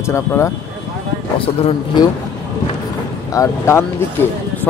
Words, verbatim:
আপনারা অসাধারণ ভিউ। আর ডান দিকে